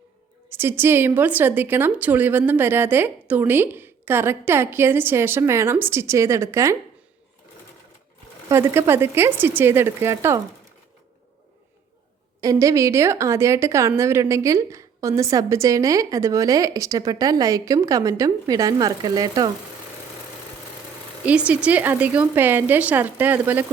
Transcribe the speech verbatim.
Stitch ചെയ്യുമ്പോൾ ശ്രദ്ധിക്കണം, ചുളിവൊന്നും വരാതെ തുണി കറക്റ്റ് ആക്കിയതിന് ശേഷം വേണം സ്റ്റിച്ച് ചെയ്തെടുക്കാൻ. പതുക്കെ പതുക്കെ സ്റ്റിച്ച് ചെയ്തെടുക്കുക കേട്ടോ. എൻ്റെ വീഡിയോ ആദ്യമായിട്ട് കാണുന്നവരുണ്ടെങ്കിൽ ഒന്ന് സബ് ചെയ്യണേ. അതുപോലെ ഇഷ്ടപ്പെട്ട ലൈക്കും കമൻറ്റും ഇടാൻ മറക്കല്ലേ കേട്ടോ. ഈ സ്റ്റിച്ച് അധികവും പാൻറ്റ്, ഷർട്ട് അതുപോലെ